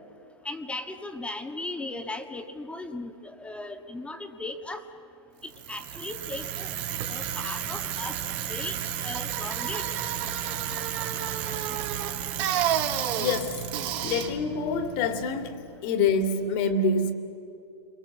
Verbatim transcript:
And that is the when we realize letting go is uh, did not break us, it actually takes a, a part of us very uh, strongly. Yes, letting go doesn't erase memories,